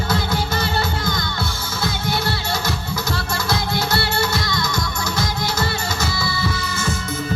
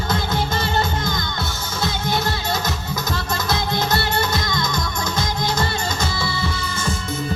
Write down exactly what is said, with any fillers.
(no speech)